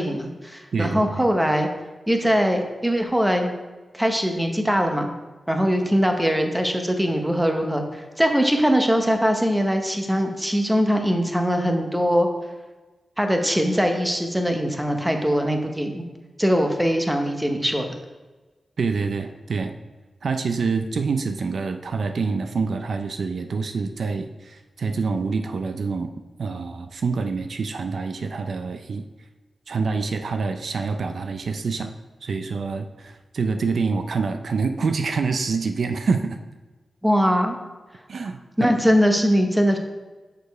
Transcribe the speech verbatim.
然后嗯后来又在，因为后来开始年纪大了嘛，然后又听到别人在说这电影如何如何，再回去看的时候才发现，原来其中其中它隐藏了很多，它的潜在意识真的隐藏了太多了那部电影，这个我非常理解你说的。对对对对，他其实周星驰整个他的电影的风格，他就是也都是在在这种无厘头的这种呃风格里面去传达一些他的一传达一些他的想要表达的一些思想。所以说这个这个电影我看了，可能估计看了十几遍。哇，那真的是你真的